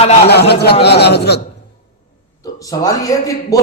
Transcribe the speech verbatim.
आला हजरत। तो सवाल ये है कि